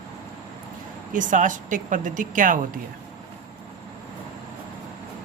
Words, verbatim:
ये साष्टक पद्धति क्या होती है?